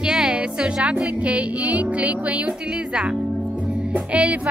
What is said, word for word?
que é essa, eu já cliquei e clico em utilizar. Ele vai